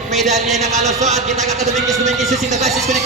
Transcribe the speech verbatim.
Medannya na kalau soal kita kata Dominguez Dominguez si Tabasis connect